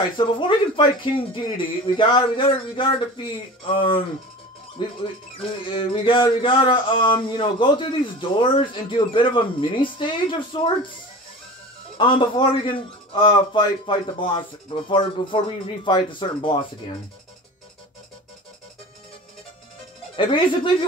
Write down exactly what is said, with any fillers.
Alright, so before we can fight King Dedede, we got we gotta we gotta defeat um we we we, we gotta we gotta um you know go through these doors and do a bit of a mini stage of sorts um before we can uh fight fight the boss before before we refight the certain boss again. And basically, if you